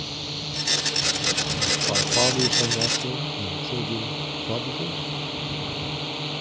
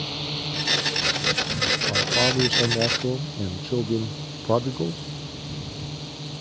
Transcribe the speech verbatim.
Our fathers and Yaakov and children prodigal?